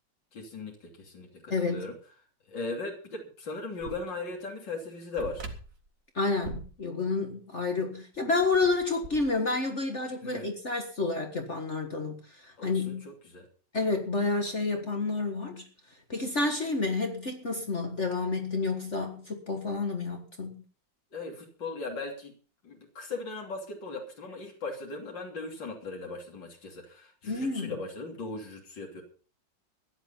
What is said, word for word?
Kesinlikle, kesinlikle Evet. katılıyorum. Eee, ve bir de sanırım yoganın ayrıyeten bir felsefesi de var. Aynen. Yoga'nın ayrı. Ya ben oralara çok girmiyorum. Ben yogayı daha çok böyle Evet. egzersiz olarak yapanlardanım. Hani Olsun, çok güzel. evet bayağı şey yapanlar var. Peki sen şey mi? Hep fitness mı devam ettin yoksa futbol falan da mı yaptın? Evet, futbol ya belki kısa bir dönem basketbol yapmıştım ama ilk başladığımda ben dövüş sanatlarıyla başladım açıkçası. Jiu-jitsu ile Hmm. başladım. Doğu Jiu-jitsu yapıyorum.